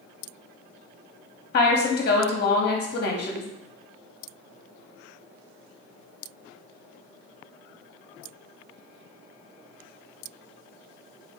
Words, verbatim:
Tiresome to go into long explanations.